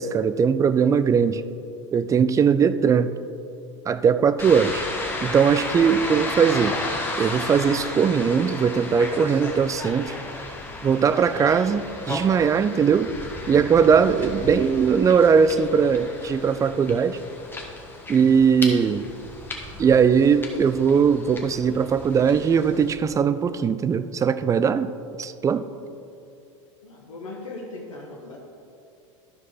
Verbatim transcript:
cara, eu tenho um problema grande. Eu tenho que ir no Detran até quatro horas. Então, acho que o que eu vou fazer? Eu vou fazer isso correndo, vou tentar ir correndo até o centro, voltar para casa, desmaiar, entendeu? E acordar bem no horário assim para ir para a faculdade. E, e aí eu vou, vou conseguir ir para a faculdade e eu vou ter descansado um pouquinho, entendeu? Será que vai dar esse plano?